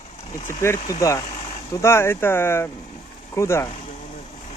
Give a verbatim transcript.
И теперь туда. Туда это куда?